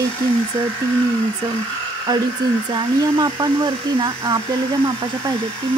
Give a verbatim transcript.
एक इंच, तीन इंच, अडीच इंच आणि या मापांवरती ना आपल्याला ज्या मापाच्या पाहिजेत ती